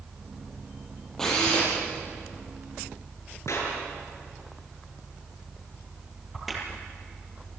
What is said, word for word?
(no speech)